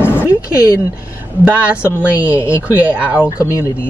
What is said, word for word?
We can buy some land and create our own community.